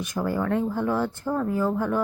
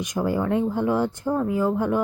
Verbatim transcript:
সবাই অনেক ভালো আছো, আমিও ভালো